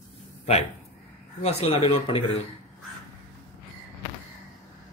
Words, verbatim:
Right ஃபர்ஸ்ட்ல அப்படியே note பண்ணிக்கிறேன்.